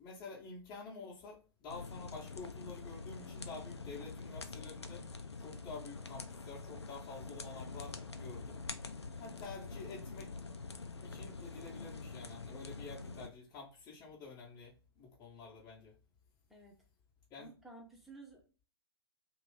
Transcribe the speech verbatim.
mesela imkanım olsa daha sonra başka okulları gördüğüm için daha büyük devlet üniversitelerinde çok daha büyük kampüsler, çok daha fazla olanaklar gördüm. Ha, tercih etmek için edilebilirmiş yani. Hani öyle bir yerde tercih. Kampüs yaşamı da önemli bu konularda bence. Evet. Yani kampüsünüz